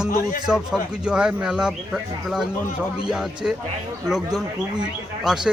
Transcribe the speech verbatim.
আনন্দ উৎসব সব কিছু হয়, মেলা প্রাঙ্গণ সবই আছে, লোকজন খুবই আসে।